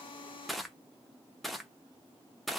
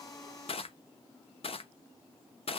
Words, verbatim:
(no speech)